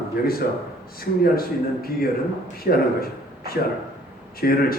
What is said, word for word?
여기서 승리할 수 있는 비결은 피하는 것이다. 피하는 죄를